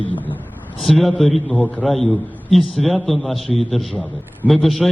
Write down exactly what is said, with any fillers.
свято рідного краю і свято нашої держави. Ми пишаємо